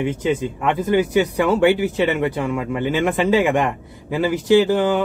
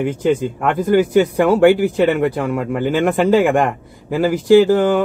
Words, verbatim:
Wish చేసి ఆఫీసులో wish చేసాము, బయట విష్ చేయడానికి వచ్చాం అనమాట. మళ్ళీ నిన్న సండే కదా, నిన్న విష్ చేయడం